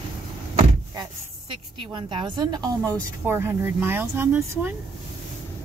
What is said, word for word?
Got sixty-one thousand, almost four hundred miles on this one.